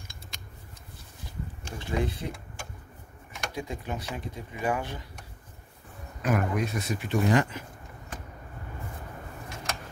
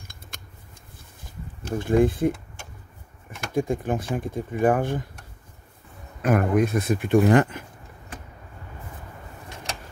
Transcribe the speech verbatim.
Donc je l'avais fait, c'est peut-être avec l'ancien qui était plus large. Voilà, oui, ça c'est plutôt bien.